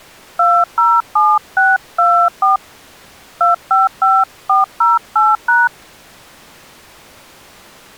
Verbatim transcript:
(no speech)